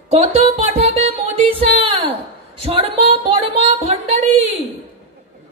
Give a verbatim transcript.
কত পাঠাবে মোদি স্যার, শর্মা বর্মা ভান্ডারী?